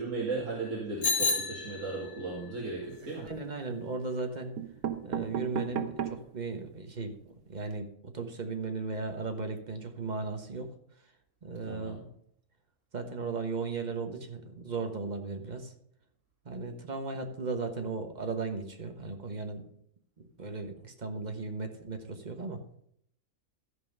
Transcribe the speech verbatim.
Yürümeyle halledebiliriz. Toplu taşımaya da araba kullanmamıza gerek yok değil mi? Aynen aynen. Orada zaten e, yürümenin çok bir şey, yani otobüse binmenin veya arabayla gitmenin çok bir manası yok. E, tamam. Zaten oralar yoğun yerler olduğu için zor da olabilir biraz. Yani tramvay hattı da zaten o aradan geçiyor. Hani Konya'nın böyle bir İstanbul'daki gibi met- metrosu yok ama.